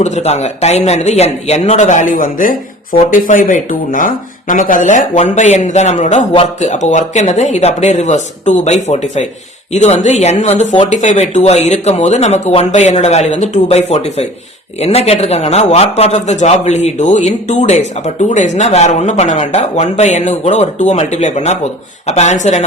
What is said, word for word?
கொடுத்திருக்காங்க. டைம்னா என்னது n, n ஓட வேல்யூ வந்து forty-five by two னா நமக்கு அதுல one by n தான் நம்மளோட வர்க். அப்ப வர்க் என்னது, இது அப்படியே ரிவர்ஸ் two by forty-five. இது வந்து n வந்து forty-five by two ஆ இருக்கும்போது நமக்கு one by n ஓட வேல்யூ வந்து two by forty-five. என்ன கேட்டிருக்காங்கன்னா what part of the job will he do in two days. அப்ப two daysனா வேற ஒண்ணும் பண்ண வேண்டாம், one by n க்கு கூட ஒரு two மல்டிப்ளை பண்ணா போதும். அப்ப ஆன்சர் என்ன